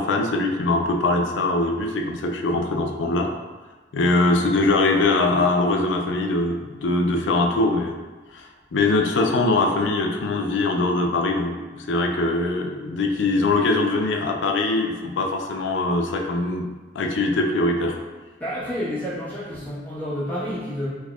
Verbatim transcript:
fan, c'est lui qui m'a un peu parlé de ça au début, c'est comme ça que je suis rentré dans ce monde-là. Et euh, c'est déjà arrivé à, à, au reste de ma famille de, de, de faire un tour, mais, mais de toute façon, dans la famille, tout le monde vit en dehors de Paris. C'est vrai que dès qu'ils ont l'occasion de venir à Paris, ils ne font pas forcément euh, ça comme activité prioritaire. Bah après, il y a des accrocheurs qui sont en dehors de Paris, qui doivent